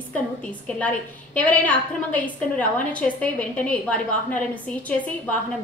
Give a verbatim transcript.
ఇసుకను తీసుకెళ్లారు. ఎవరైనా అక్రమంగా ఇసుకను రవాణా చేస్తే వెంటనే వారి వాహనాలను సీజ్ చేసి వాహనం